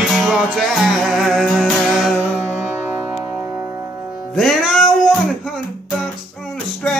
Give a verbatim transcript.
small town. Then I won a hundred bucks on the strap.